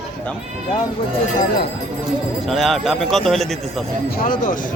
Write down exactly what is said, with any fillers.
দাম দাম করছে সাড়ে আট। সাড়ে আট। আপনি কত হলে দিতে চাচ্ছেন? সাড়ে দশ।